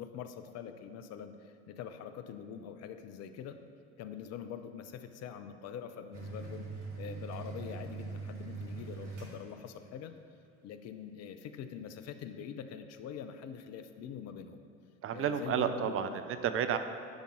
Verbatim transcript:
نروح مرصد فلكي مثلًا نتابع حركات النجوم أو حاجات اللي زي كده، كان بالنسبة لهم برضه مسافة ساعة من القاهرة، فبالنسبة لهم آآ بالعربية عادي جدًا حد ممكن ييجي لي لو لا قدّر الله حصل حاجة، لكن آآ فكرة المسافات البعيدة كانت شوية محل خلاف بيني وما بينهم، آآ عاملة لهم زي ما قلق قُلت طبعًا إن أنت بعيد عنهم.